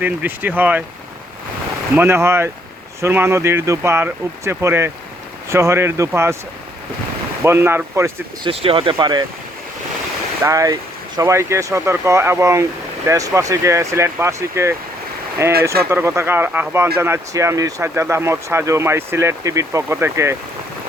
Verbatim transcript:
দিন বৃষ্টি হয় মনে হয় সুরমা নদীর দুপার উপচে পড়ে শহরের দুপাশ বন্যার পরিস্থিতি সৃষ্টি হতে পারে। তাই সবাইকে সতর্ক এবং দেশবাসীকে সিলেটবাসীকে সতর্ক থাকার আহ্বান জানাচ্ছি আমি সাজ্জাদ আহমদ সাজু মাই সিলেট টিভির পক্ষ থেকে।